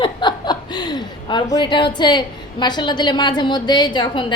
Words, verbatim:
আর বুড়িটা হচ্ছে মাশাআল্লাহ দিলে মাঝে মধ্যেই যখন